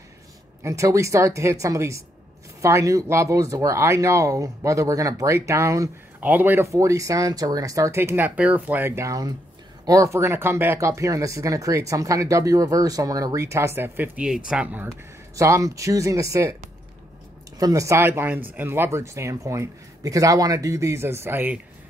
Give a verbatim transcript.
until we start to hit some of these finite levels to where I know whether we're going to break down all the way to forty cents or we're going to start taking that bear flag down, or if we're going to come back up here and this is going to create some kind of W reversal and we're going to retest that fifty-eight cent mark. So I'm choosing to sit from the sidelines and leverage standpoint because I want to do these as a